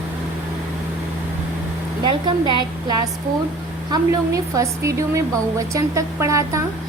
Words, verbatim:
Welcome back class four. हम लोग ने फर्स्ट वीडियो में बहुवचन तक पढ़ा था।